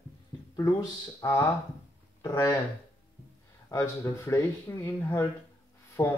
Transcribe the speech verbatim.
plus A drei. Also der Flächeninhalt vom